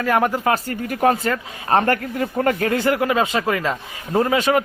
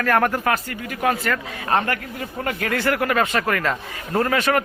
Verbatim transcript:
আমাদের first beauty concept, আমরা কিন্তু কোনো গ্যারেজের কোনো ব্যবসা করি না। নূর মেশন